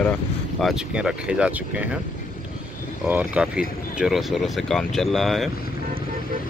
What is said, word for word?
आ चुके हैं, रखे जा चुके हैं और काफ़ी ज़ोरों शोरों से काम चल रहा है।